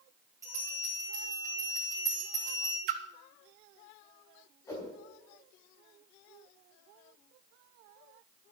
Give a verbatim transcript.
(no speech)